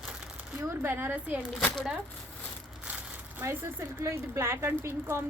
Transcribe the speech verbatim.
Pure Banarasi అండి. ఇది కూడా మైసూర్ సిల్క్లో ఇది బ్లాక్ అండ్ పింక్ కాంబినేషన్